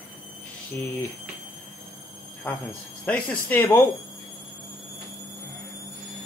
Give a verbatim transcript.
she happens. It's nice and stable.